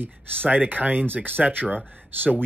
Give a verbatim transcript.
cytokines, et cetera. So we